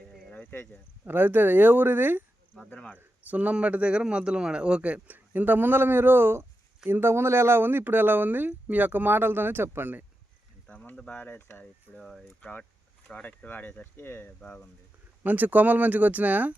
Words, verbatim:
రవితేజ. రవితేజ ఏ ఊరు ఇది? మద్దలమాడు. సున్నంబట్టి దగ్గర మద్దలమాడ. ఓకే. ఇంత ముందర మీరు ఇంత ముందర ఎలా ఉంది, ఇప్పుడు ఎలా ఉంది, మీ యొక్క మాటలతోనే చెప్పండి. ఇంతకుముందు బాగాలేదు సార్, ఇప్పుడు ఈ ప్రోడక్ట్ వాడేసరికి బాగుంది. మంచి కొమ్మలు మంచిగా వచ్చినాయా?